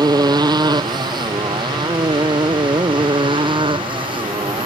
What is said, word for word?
(no speech)